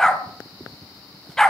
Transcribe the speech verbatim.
(no speech)